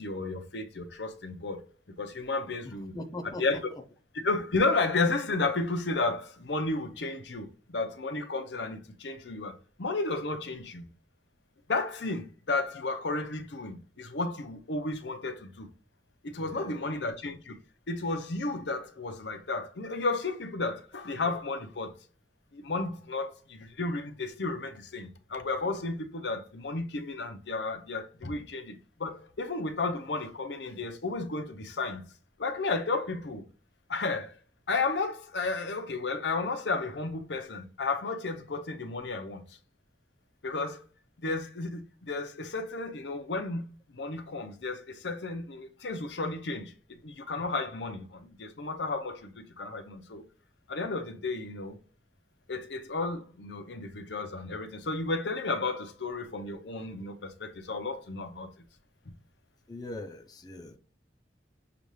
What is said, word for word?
your your faith, your trust in God, because human beings will, at the end of, you know, you know, like there's this thing that people say that money will change you, that money comes in and it will change who you are. Money does not change you. That thing that you are currently doing is what you always wanted to do. It was not the money that changed you. It was you that was like that. You know, you have seen people that they have money, but the money did not. You didn't really. They still remain the same. And we have all seen people that the money came in and they are, they are the way you change it. But even without the money coming in, there's always going to be signs. Like me, I tell people, I am not. Uh, okay, well, I will not say I'm a humble person. I have not yet gotten the money I want, because there's there's a certain, you know, when money comes, there's a certain, you know, things will surely change. It, you cannot hide money on there's no matter how much you do it, you cannot hide money. So at the end of the day, you know, it's it's all, you know, individuals and everything. So you were telling me about the story from your own, you know, perspective, so I'd love to know about it. Yes, yes.